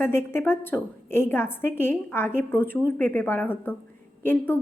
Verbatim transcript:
গাছটা দেখতে পাচ্ছ? এই গাছ থেকে আগে প্রচুর পেঁপে পাড়া হতো, কিন্তু